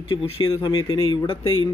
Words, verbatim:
push ചെയ്യുന്ന സമയത്തിന് ഇവിടുത്തെ